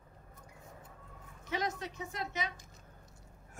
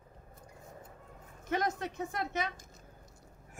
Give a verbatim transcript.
Keleste keserken